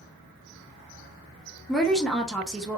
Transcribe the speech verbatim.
Murders and autopsies will